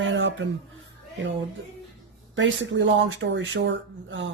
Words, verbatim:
ran up and, you know, basically, long story short, uh,